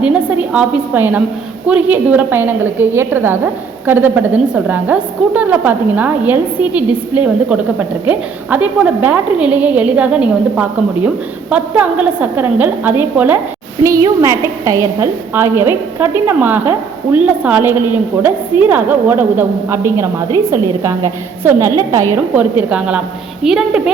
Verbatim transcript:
தினசரி ஆஃபீஸ் பயணம், குறுகிய தூர பயணங்களுக்கு ஏற்றதாக கருதப்படுதுன்னு சொல்கிறாங்க. ஸ்கூட்டரில் பார்த்தீங்கன்னா எல்சிடி டிஸ்பிளே வந்து கொடுக்கப்பட்டிருக்கு. அதே போல் பேட்டரி நிலையை எளிதாக நீங்கள் வந்து பார்க்க முடியும். பத்து அங்குல சக்கரங்கள், அதே போல் நியூமேட்டிக் டயர்கள் ஆகியவை கடினமாக உள்ள சாலைகளிலும் கூட சீராக ஓட உதவும் அப்படிங்கிற மாதிரி சொல்லியிருக்காங்க. ஸோ நல்ல டயரும் பொறுத்திருக்காங்களாம். இரண்டு பேர்